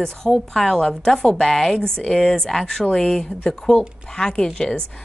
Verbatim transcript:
This whole pile of duffel bags is actually the quilt packages